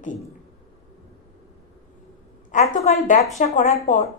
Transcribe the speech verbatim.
তিনি। এতকাল ব্যবসা করার পর